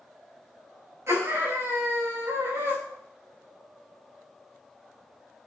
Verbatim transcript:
(no speech)